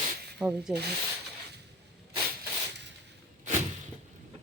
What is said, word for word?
হবে যাই হোক।